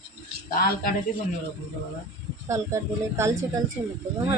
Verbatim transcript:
তাল কাটাতে কোন রকম বাবা তাল কাট দিলে কালচে কালচে মতো আমার